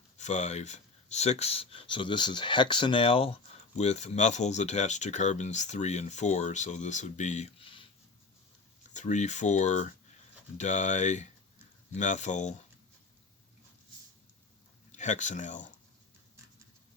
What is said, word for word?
five, six. So this is hexanal with methyls attached to carbons three and four. So this would be three four dimethyl hexanal.